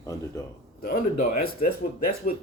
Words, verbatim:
Underdog. The underdog. That's that's what that's what